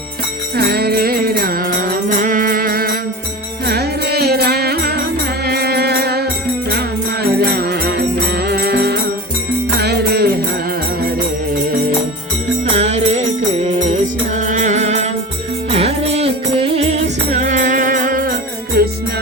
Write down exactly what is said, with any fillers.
Hare Rama, Hare Rama, Rama Rama, Hare Hare, Hare Krishna, Hare Krishna, Krishna